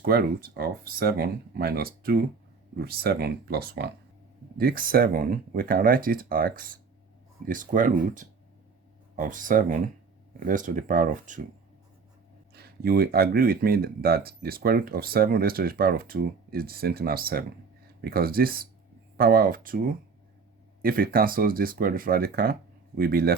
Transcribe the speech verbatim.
square root of seven minus two root seven plus one. This seven, we can write it as the square root of seven raised to the power of two. You will agree with me that the square root of seven raised to the power of two is the same thing as seven, because this power of two, if it cancels this square root radical, will be left